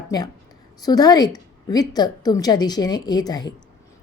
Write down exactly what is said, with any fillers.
बातम्या, सुधारित वित्त तुमच्या दिशेने येत आहे.